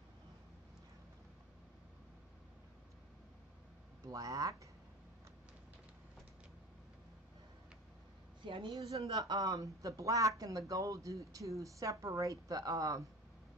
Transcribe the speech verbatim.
black. See, I'm using the um, the black and the gold to, to separate the uh,